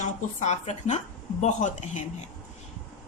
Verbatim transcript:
को साफ रखना बहुत अहम है।